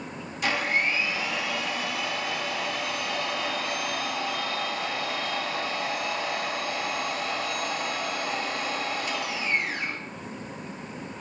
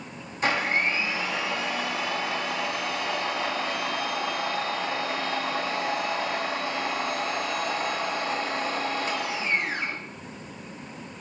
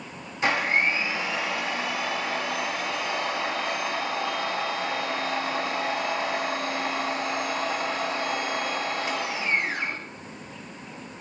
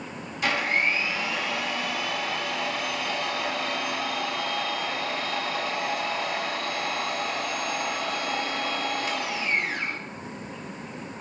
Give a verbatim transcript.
(no speech)